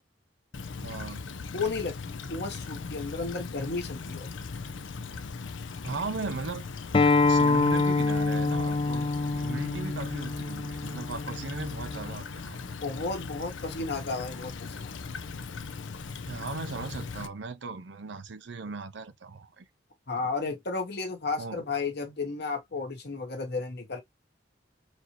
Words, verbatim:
हाँ, वो नहीं लगती, उमस छूटती है, अंदर अंदर गर्मी चलती है। हाँ मैं मतलब समुद्र के किनारे है ना, तो ह्यूमिडिटी भी काफ़ी होती है, मतलब प- पसीने में बहुत ज़्यादा आते हैं। बहुत बहुत पसीना आता है भाई, बहुत पसीना। हाँ मैं समझ सकता हूँ, मैं तो नासिक से मैं आता रहता हूँ भाई। हाँ, और एक्टरों के लिए तो खासकर ओ, भाई, जब दिन में आपको ऑडिशन वगैरह देने निकल